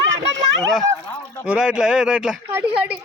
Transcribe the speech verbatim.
నువ్వు రా ఇట్లా ఏ రా ఇట్లా